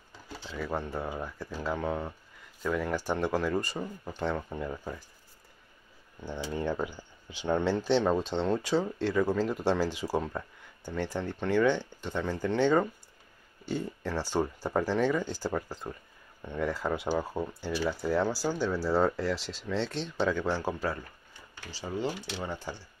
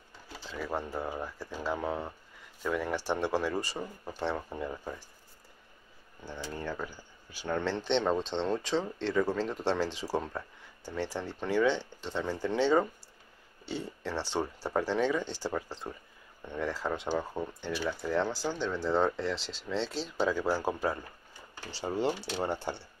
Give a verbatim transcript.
para que cuando las que tengamos se vayan gastando con el uso, pues podemos cambiarlas por esta. Nada, a mí personalmente me ha gustado mucho y recomiendo totalmente su compra. También están disponibles totalmente en negro y en azul, esta parte negra y esta parte azul. Bueno, voy a dejaros abajo el enlace de Amazon del vendedor E A S I S M X para que puedan comprarlo. Un saludo y buenas tardes.